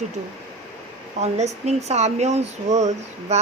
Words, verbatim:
to do. On listening Samyong's words,